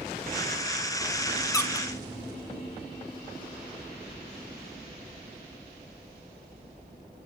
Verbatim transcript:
(no speech)